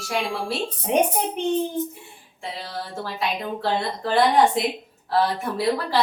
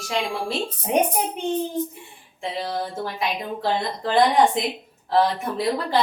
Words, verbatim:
आणि mummy recipe. तर तुम्हाला टायटल कळलं कळलं असेल, थंबनेल पण